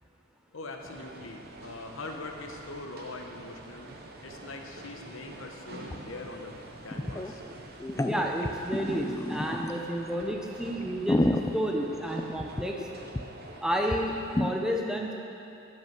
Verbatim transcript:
Oh, absolutely. Uh, her work is so raw and emotional. It's like she's laying her soul there on the canvas. Yeah, it's really is. And the symbolic she uses stories and complex. I always learn